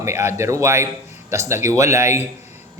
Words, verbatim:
may other wife, tas nag-iwalay,